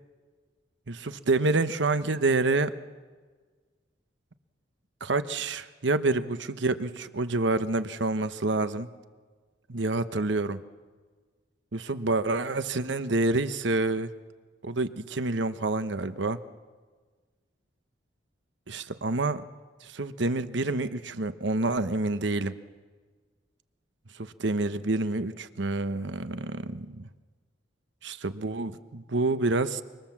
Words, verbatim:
Yusuf Demir'in şu anki değeri kaç? Ya bir buçuk ya üç, o civarında bir şey olması lazım diye hatırlıyorum. Yusuf Barazzi'nin değeri ise o da iki milyon falan galiba. İşte ama Yusuf Demir bir mi üç mü? Ondan emin değilim. Yusuf Demir bir mi üç mü? İşte bu bu biraz